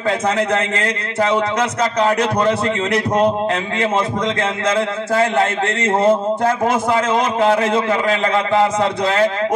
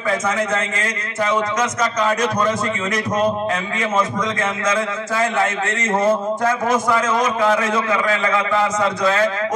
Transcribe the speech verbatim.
पहचाने जाएंगे, चाहे उत्कर्ष का कार्डियोथोरेसिक यूनिट हो एमबीएम हॉस्पिटल के अंदर, चाहे लाइब्रेरी हो, चाहे बहुत सारे और कार्य जो कर रहे हैं लगातार सर जो है